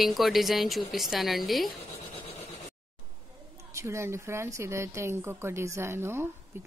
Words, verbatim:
ఇంకో డిజైన్ చూపిస్తానండి. చూడండి ఫ్రెండ్స్, ఇదైతే ఇంకొక డిజైన్